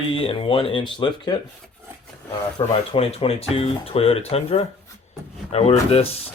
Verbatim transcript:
three and one inch lift kit uh, for my twenty twenty-two Toyota Tundra. I ordered this